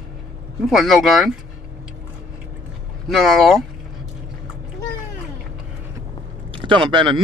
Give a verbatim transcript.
You playing no games? None at all? No. Tell them, Bannon.